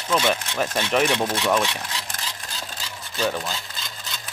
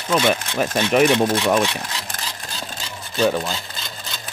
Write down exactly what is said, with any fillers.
Robert, let's enjoy the bubbles while we can. Squirt away.